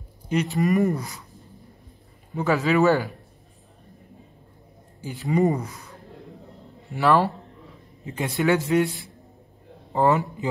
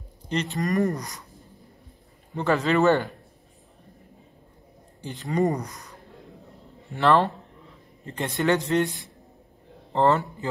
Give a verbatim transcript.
It move. Look at very well. It move. Now you can select this on your